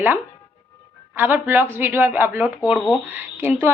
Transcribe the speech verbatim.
এলাম। আবার blogs video upload করব, কিন্তু